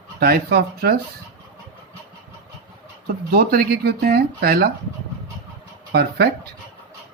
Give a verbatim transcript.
Types of trust, तो दो तरीके के होते हैं। पहला परफेक्ट